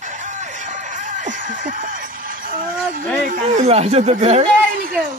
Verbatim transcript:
Hey, lanjut tuh.